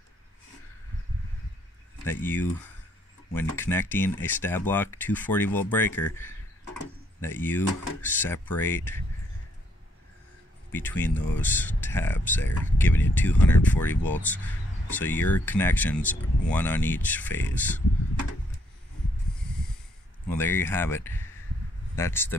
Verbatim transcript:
that you, when connecting a Stablock two forty volt breaker, that you separate between those tabs there, giving you two hundred forty volts. So your connections, one on each phase. Well, there you have it. That's the